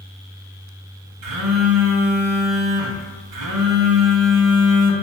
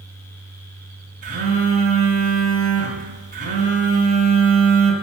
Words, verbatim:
(no speech)